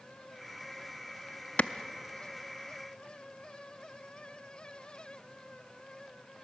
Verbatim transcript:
(no speech)